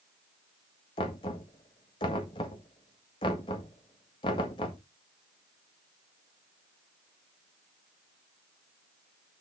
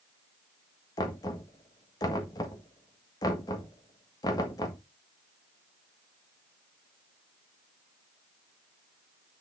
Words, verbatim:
(no speech)